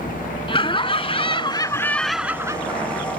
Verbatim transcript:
(no speech)